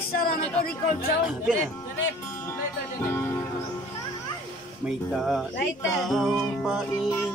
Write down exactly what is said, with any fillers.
Sara na ko record sound. May ka ikaw pa